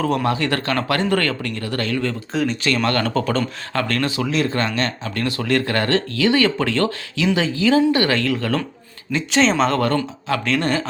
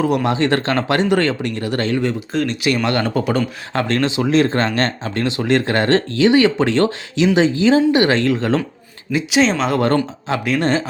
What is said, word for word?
பூர்வமாக இதற்கான பரிந்துரை அப்படிங்கிறது ரயில்வேவுக்கு நிச்சயமாக அனுப்பப்படும் அப்படின்னு சொல்லியிருக்கிறாங்க அப்படின்னு சொல்லியிருக்கிறாரு. எது எப்படியோ இந்த இரண்டு ரயில்களும் நிச்சயமாக வரும் அப்படின்னு